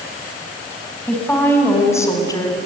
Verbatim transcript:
A fine old soldier